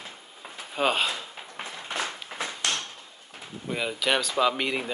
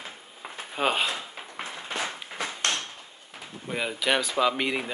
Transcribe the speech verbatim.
Oh. We had a Jam Spot meeting that